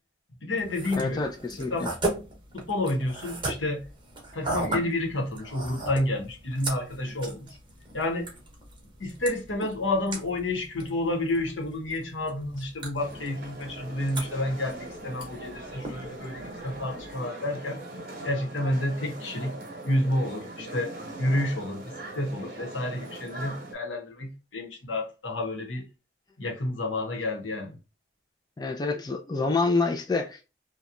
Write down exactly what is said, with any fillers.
Bir de dediğim evet, gibi evet, kesinlikle. Futbol oynuyorsun, işte takıma yeni biri katılmış, o gruptan gelmiş, birinin arkadaşı olmuş. Yani ister istemez o adamın oynayışı kötü olabiliyor, işte bunu niye çağırdınız, işte bu bak keyfimi kaçırdı benim, işte ben gelmek istemem, bu gelirse şöyle böyle gitsin tartışmalar derken gerçekten bende tek kişilik yüzme olur, işte yürüyüş olur, bisiklet olur vesaire gibi şeyleri değerlendirmek benim için de artık daha böyle bir yakın zamana geldi yani. Evet evet, zamanla işte